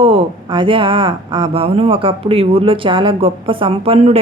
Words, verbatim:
ఓ అదే ఆ భవనం ఒకప్పుడు ఈ ఊర్లో చాలా గొప్ప సంపన్నుడే